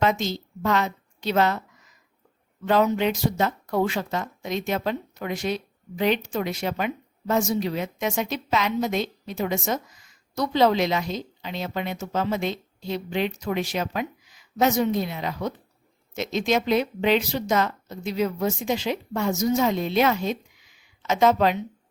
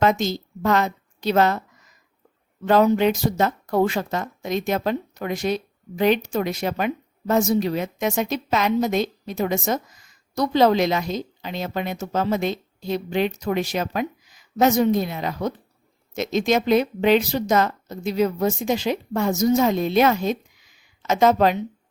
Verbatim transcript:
चपाती, भात किंवा ब्राऊन ब्रेडसुद्धा खाऊ शकता. तर इथे आपण थोडेसे ब्रेड थोडेसे आपण भाजून घेऊयात. त्यासाठी पॅनमध्ये मी थोडंसं तूप लावलेलं आहे आणि आपण या तुपामध्ये हे ब्रेड थोडेसे आपण भाजून घेणार आहोत. तर इथे आपले ब्रेडसुद्धा अगदी व्यवस्थित असे भाजून झालेले आहेत. आता आपण